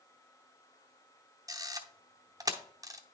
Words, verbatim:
(no speech)